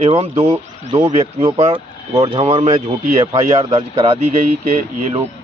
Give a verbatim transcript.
एवं दो दो व्यक्तियों पर गौरझामर में झूठी एफ आई आर दर्ज करा दी गई कि ये लोग